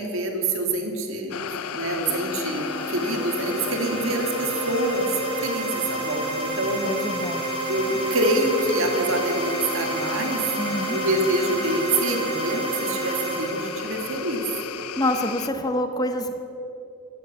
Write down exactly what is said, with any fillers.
ver os seus entes, né, os entes queridos, né, eles querem ver as pessoas felizes à volta. Então, eu creio que, apesar dele não estar mais, o desejo dele seria que você estivesse vivo e estiver feliz. Nossa, você falou coisas